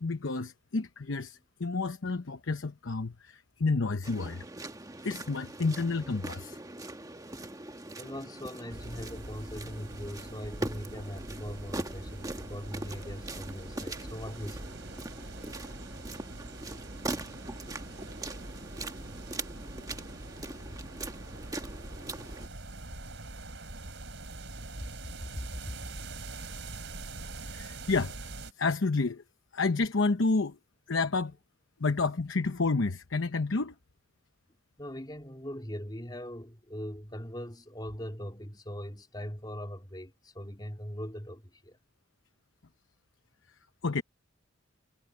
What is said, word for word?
because it creates emotional pockets of calm in a noisy world. It's my internal compass. It was so nice to have a conversation with you. So I think we can wrap up our conversation. I got many ideas from your side. So what do you say? Yeah, absolutely. I just want to wrap up by talking three to four minutes. Can I conclude? No, we can conclude here. We have uh, conversed all the topics, so it's time for our break. So we can conclude the topic here. Okay.